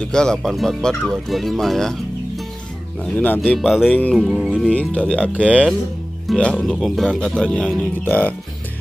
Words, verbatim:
tiga delapan empat empat dua dua lima ya. Nah ini nanti paling nunggu ini dari agen ya untuk pemberangkatannya. Ini kita